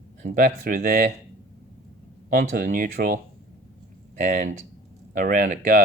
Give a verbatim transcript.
and back through there, onto the neutral, and around it goes.